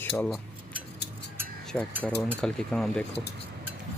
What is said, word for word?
इंशाल्लाह। चेक करो, निकल के काम देखो।